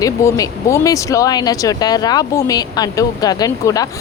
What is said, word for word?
భూమి భూమి స్లో అయిన చోట రా భూమి అంటూ గగన్ కూడా